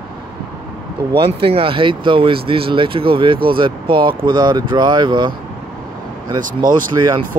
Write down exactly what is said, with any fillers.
The one thing I hate though is these electrical vehicles that park without a driver, and it's mostly unfortunate.